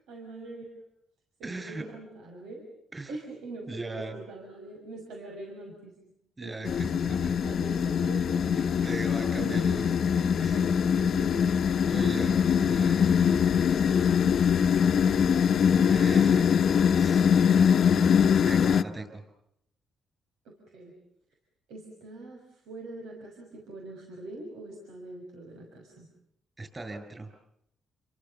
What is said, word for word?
Ai, magari sei riuscita a parlarne in Yeah, occasione, mi stavi a ridere tantissimo. yeah, che, che va a cambiare oh yeah. Venga, la tengo. Ok. ¿Está fuera de la casa, tipo en el jardín, o está dentro de la casa? Está dentro.